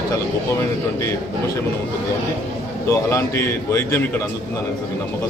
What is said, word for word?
చాలా గొప్పమైనటువంటి ఉపశమనం ఉంటుంది కాబట్టి సో అలాంటి వైద్యం ఇక్కడ అందుతుందనే నమ్మకం